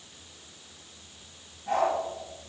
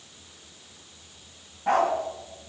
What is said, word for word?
(no speech)